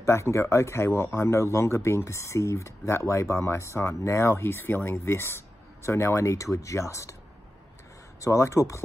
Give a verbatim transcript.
back and go, okay, well, I'm no longer being perceived that way by my son. Now he's feeling this. So now I need to adjust. So I like to apply